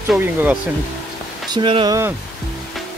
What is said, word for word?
쪽인 것 같습니다. 치면은